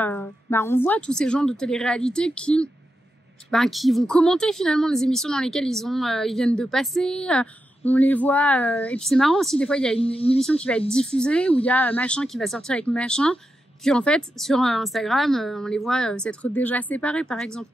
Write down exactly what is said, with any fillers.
Euh, bah, on voit tous ces gens de télé-réalité qui, bah, qui vont commenter finalement les émissions dans lesquelles ils ont, euh, ils viennent de passer. Euh, on les voit, euh, et puis c'est marrant aussi, des fois il y a une, une émission qui va être diffusée où il y a machin qui va sortir avec machin, puis en fait sur Instagram, euh, on les voit euh, s'être déjà séparés par exemple.